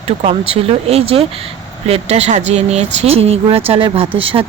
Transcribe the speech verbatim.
একটু কম ছিল। এই যে প্লেটটা সাজিয়ে নিয়েছি চিনি গুঁড়া চালের ভাতের সাথে।